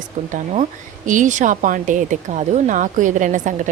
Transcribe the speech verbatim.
తీసుకుంటాను. ఈ షాప్ అంటే అయితే కాదు, నాకు ఎదురైన సంఘటన